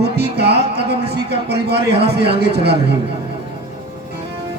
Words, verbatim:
का कदम ऋषि का परिवार यहाँ से आगे चला रहेगा।